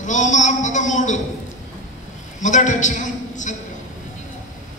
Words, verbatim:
రోమా పదమూడు మొదటి అక్షరం సత్యం.